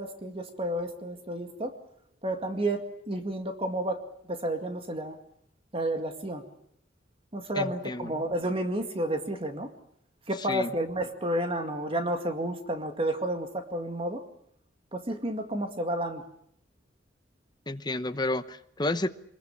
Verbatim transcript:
castillos por esto, esto y esto, pero también ir viendo cómo va desarrollándose la, la relación. No solamente Entiendo. como desde un inicio decirle, ¿no? ¿Qué pasa sí. si él me estruenan o ya no se gustan o te dejó de gustar por un modo? Pues ir viendo cómo se va dando. Entiendo, pero te voy a decir